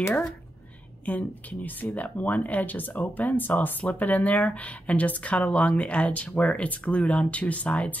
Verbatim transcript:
here. And can you see that one edge is open? So I'll slip it in there and just cut along the edge where it's glued on two sides